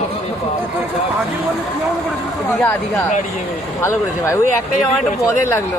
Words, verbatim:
দীঘা দীঘা ভালো করেছে ভাই, ওই একটাই আমার একটু পদের লাগলো।